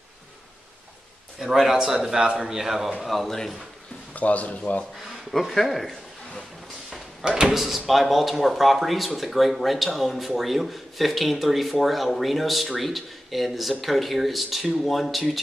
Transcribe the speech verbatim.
And right outside the bathroom, you have a, a linen closet as well. Okay. All right, well, this is Buy Baltimore Properties with a great rent to own for you. fifteen thirty-four El Reno Street, and the zip code here is two one two two.